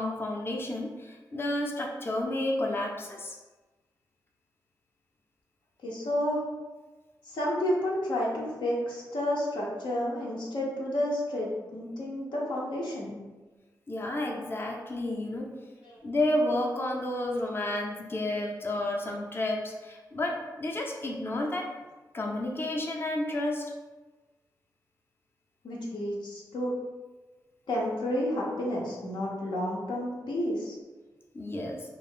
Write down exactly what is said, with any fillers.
foundation, the structure may collapses. Okay, so some people try to fix the structure instead to the strengthening the foundation. Yeah, exactly. You know, they work on those romance gifts or some trips, but they just ignore that communication and trust. Which leads to temporary happiness, not long term peace. Yes.